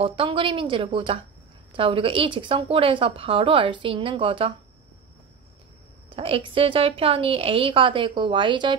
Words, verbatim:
어떤 그림인지를 보자. 자, 우리가 이 직선꼴에서 바로 알 수 있는 거죠. 자, x절편이 a가 되고 y절편이